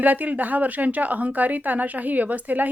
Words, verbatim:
केंद्रातील दहा वर्षांच्या अहंकारी तानाशाही व्यवस्थेला